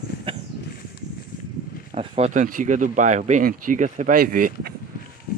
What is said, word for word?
As fotos antigas do bairro, bem antigas, você vai ver.